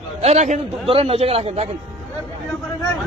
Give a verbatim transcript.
রাখেন, ধরেন ওই জায়গায় রাখেন রাখেন